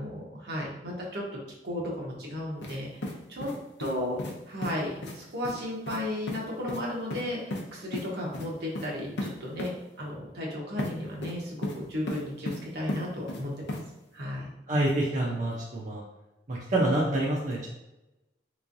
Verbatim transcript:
の、はい、またちょっと気候とかも違うので、ちょっと、はい、そこは心配なところもあるので、薬とか持って行ったり、ちょっとね、あの体調管理にはね、すごく十分に気をつけたいなとは思ってます。はい。はい、ぜひ、あの、まあ、ちょっと、まあ、まあ、期間が長くなりますので、ちょ